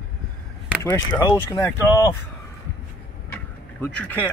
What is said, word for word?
Twist your hose connect off. Put your cap